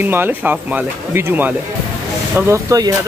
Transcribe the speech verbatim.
माल है, साफ माल है, बीजू माल है। और दोस्तों यह